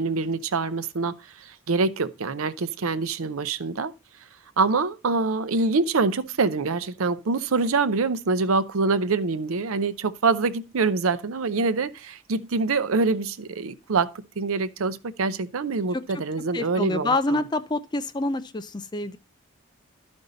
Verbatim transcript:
birini çağırmasına gerek yok yani herkes kendi işinin başında. Ama, aaa, ilginç yani çok sevdim gerçekten. Bunu soracağım biliyor musun acaba kullanabilir miyim diye. Hani, çok fazla gitmiyorum zaten ama yine de gittiğimde öyle bir şey kulaklık dinleyerek çalışmak gerçekten beni Çok, mutlu eder. çok, En çok azından keyifli öyle bir oluyor. Bazen ortam. hatta podcast falan açıyorsun sevdik